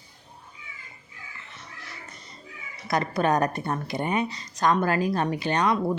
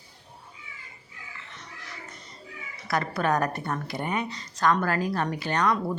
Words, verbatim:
கற்பூர ஆரத்தி காமிக்கிறேன். சாம்பிராணியும் காமிக்கலாம். ஊது